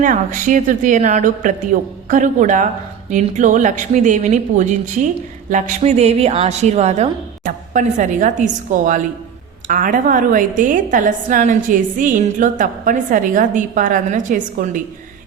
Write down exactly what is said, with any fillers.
అక్షయ తృతీయ నాడు ప్రతి ఒక్కరూ కూడా ఇంట్లో లక్ష్మీదేవిని పూజించి లక్ష్మీదేవి ఆశీర్వాదం తప్పనిసరిగా తీసుకోవాలి. ఆడవారు అయితే తలస్నానం చేసి ఇంట్లో తప్పనిసరిగా దీపారాధన చేసుకోండి.